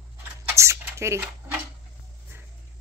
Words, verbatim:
Katie.